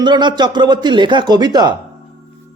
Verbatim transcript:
রবীন্দ্রনাথ চক্রবর্তীর লেখা কবিতা